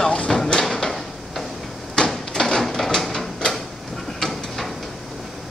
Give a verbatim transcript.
(no speech)